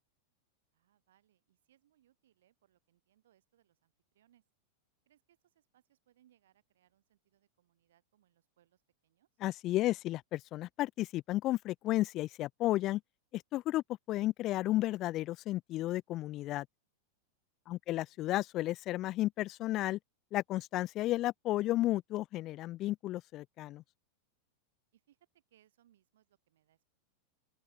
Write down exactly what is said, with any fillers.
Ah, vale. Y sí es muy útil, ¿eh? Por lo que entiendo esto de los anfitriones. ¿Crees que estos espacios pueden llegar a crear un sentido de comunidad como en los pueblos pequeños? Así es, si las personas participan con frecuencia y se apoyan, estos grupos pueden crear un verdadero sentido de comunidad. Aunque la ciudad suele ser más impersonal, la constancia y el apoyo mutuo generan vínculos cercanos. Y fíjate que eso mismo es lo que me da esperanza.